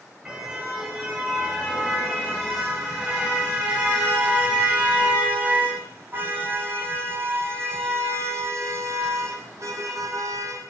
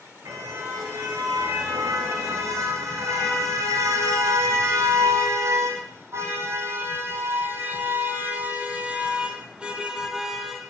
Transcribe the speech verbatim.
(no speech)